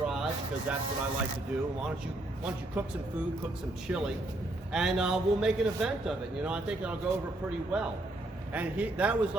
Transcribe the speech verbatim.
Because that's what I like to do. Why don't you why don't you cook some food, cook some chili, and uh, we'll make an event of it. You know, I think it'll go over pretty well. And he, that was like